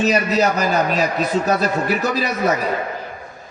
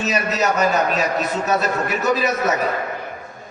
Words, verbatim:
মিয়ার দিয়া হয় না মিয়া কিছু কাজে ফকির কবিরাজ লাগে।